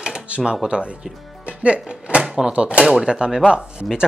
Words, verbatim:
しまうことができる。で、この取っ手を折りたためばめちゃ